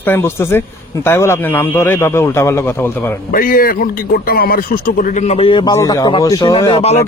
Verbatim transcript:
Time বুঝতেছি, তাই বলে আপনি নাম ধরে এইভাবে উল্টাপাল্টা কথা বলতে পারেন ভাই। এখন কি করতাম, আমার সুষ্ঠু করে দেন না ভাই। ভালো থাকতে পারতেছি না, ভালো